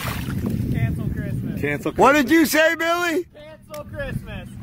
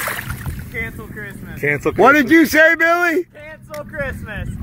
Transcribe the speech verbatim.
Cancel Christmas. Cancel Christmas. What did you say, Billy? Cancel Christmas.